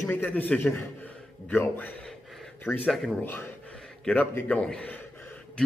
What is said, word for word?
You make that decision, go. Three second rule. Get up, get going.